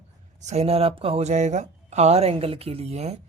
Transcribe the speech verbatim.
sign are आपका हो जाएगा आर एंगल के लिए